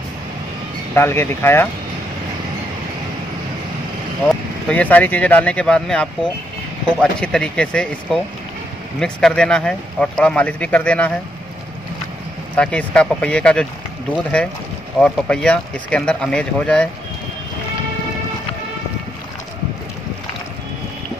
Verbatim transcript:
डाल के दिखाया। और तो ये सारी चीज़ें डालने के बाद में आपको खूब अच्छी तरीके से इसको मिक्स कर देना है और थोड़ा मालिश भी कर देना है, ताकि इसका पपैये का जो दूध है और पपैया इसके अंदर अमेज हो जाए।